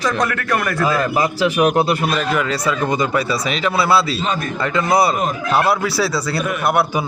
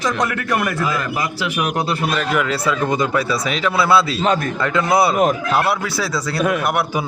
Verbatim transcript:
বাচ্চার কোয়ালিটি কেমন আছে? বাচ্চা সহ কত সুন্দর একটা রেসার কবুতর পাইতাছেন। এটা মনে হয় মাদি, আর এটা নর। খাবার বিছাইতাছে কিন্তু খাবার তো